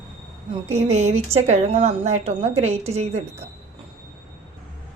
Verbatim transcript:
നമുക്ക് ഈ വേവിച്ച കിഴങ്ങ് നന്നായിട്ടൊന്ന് ഗ്രേറ്റ് ചെയ്തെടുക്കാം.